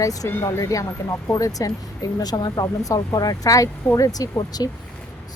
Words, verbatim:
student already আমাকে knock করেছেন, এগুলো সময় প্রবলেম সলভ করার ট্রাই করেছি করছি